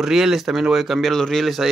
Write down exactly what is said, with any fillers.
Rieles también le voy a cambiar los rieles a